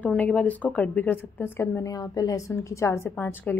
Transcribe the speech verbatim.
तोड़ने के बाद इसको कट भी कर सकते हैं। उसके बाद मैंने यहाँ पे लहसुन की चार से पाँच कली